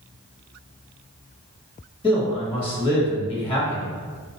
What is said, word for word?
Still, I must live and be happy.